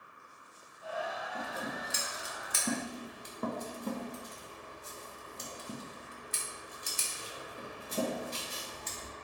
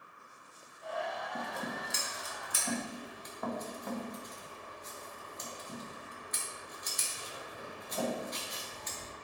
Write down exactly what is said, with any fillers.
(no speech)